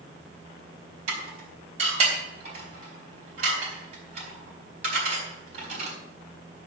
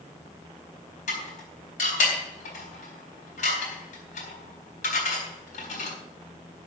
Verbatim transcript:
(no speech)